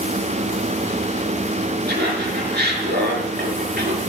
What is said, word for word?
(no speech)